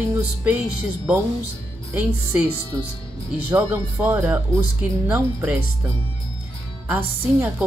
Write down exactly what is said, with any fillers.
os peixes bons em cestos e jogam fora os que não prestam. Assim acontece.